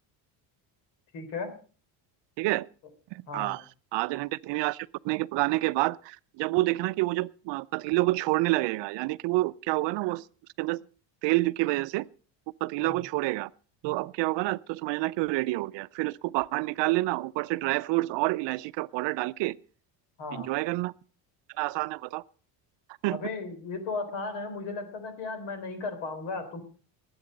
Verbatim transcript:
ठीक है। ठीक है। हाँ। हाँ, आधे घंटे धीमी आंच पे पकने के पकाने के बाद जब वो देखना कि वो जब अ, पतीले को छोड़ने लगेगा, यानी कि वो क्या होगा ना, वो उसके अंदर तेल की वजह से वो पतीला को हाँ छोड़ेगा। तो अब क्या होगा ना, तो समझना कि वो रेडी हो गया, फिर उसको बाहर निकाल लेना, ऊपर से ड्राई फ्रूट्स और इलायची का पाउडर डाल के हाँ। एंजॉय करना। इतना आसान है, बताओ। अबे ये तो आसान है, मुझे लगता था कि यार मैं नहीं कर पाऊंगा, तुम